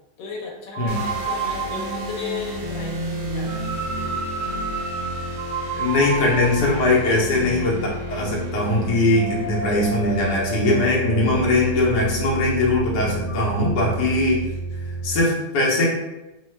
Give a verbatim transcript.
तो एक अच्छा नहीं, कंडेंसर बाइक ऐसे नहीं बता सकता हूँ कि कितने प्राइस में मिल जाना चाहिए। मैं एक मिनिमम रेंज और मैक्सिमम रेंज जरूर बता सकता हूँ, बाकी सिर्फ पैसे